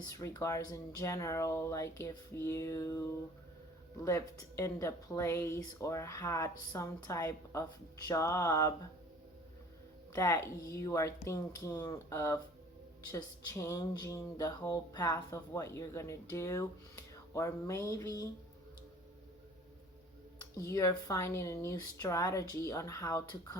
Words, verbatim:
regards in general, like if you lived in the place or had some type of job that you are thinking of just changing the whole path of what you're gonna do, or maybe you're finding a new strategy on how to